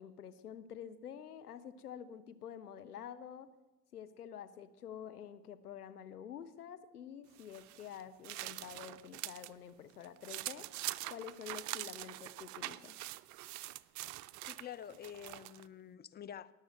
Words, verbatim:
impresión tres D? ¿Has hecho algún tipo de modelado? Si es que lo has hecho, ¿en qué programa lo usas? Y si es que has intentado utilizar alguna impresora tres D, ¿cuáles son los filamentos que utilizas? Sí, claro. Eh, mira,